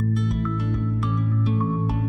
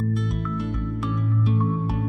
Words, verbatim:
(no speech)